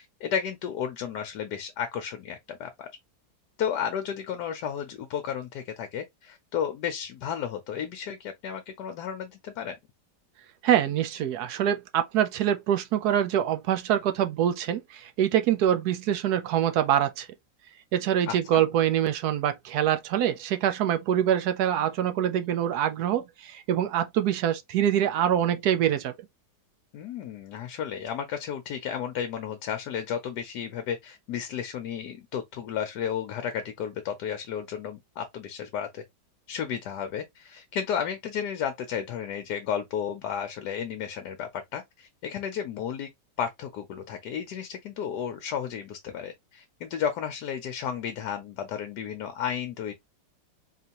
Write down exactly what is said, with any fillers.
এটা কিন্তু ওর জন্য আসলে বেশ আকর্ষণীয় একটা ব্যাপার। তো আরো যদি কোনো সহজ উপকরণ থেকে থাকে, তো বেশ ভালো হতো। এই বিষয়ে কি আপনি আমাকে কোনো ধারণা দিতে পারেন? হ্যাঁ, নিশ্চয়ই। আসলে আপনার ছেলের প্রশ্ন করার যে অভ্যাসটার কথা বলছেন, এইটা কিন্তু ওর বিশ্লেষণের ক্ষমতা বাড়াচ্ছে। এছাড়া এই যে আচ্ছা। গল্প, অ্যানিমেশন বা খেলার ছলে শেখার সময় পরিবারের সাথে আলোচনা করলে দেখবেন ওর আগ্রহ এবং আত্মবিশ্বাস ধীরে, ধীরে আরো অনেকটাই বেড়ে যাবে। হুম, আসলেই আমার কাছেও ঠিক এমনটাই মনে হচ্ছে। আসলে যত বেশি এভাবে বিশ্লেষণী তথ্যগুলো আসলে ও ঘাটাঘাটি করবে, ততই আসলে ওর জন্য আত্মবিশ্বাস বাড়াতে সুবিধা হবে। কিন্তু আমি একটা জিনিস জানতে চাই, ধরেন এই যে গল্প বা আসলে অ্যানিমেশনের ব্যাপারটা, এখানে যে মৌলিক পার্থক্যগুলো থাকে, এই জিনিসটা কিন্তু ও সহজেই বুঝতে পারে। কিন্তু যখন আসলে এই যে সংবিধান বা ধরেন বিভিন্ন আইন তৈরি